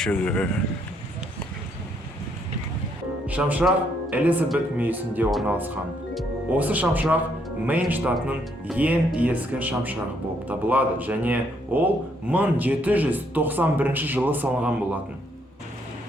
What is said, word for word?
Sugar. Шамшырақ Элизабет мүйісінде орналасқан. Осы шамшырақ Мэйн штатының ең ескі шамшырағы болып табылады, және ол мың жеті жүз тоқсан бірінші жылы салынған болатын.